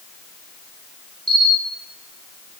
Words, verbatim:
(no speech)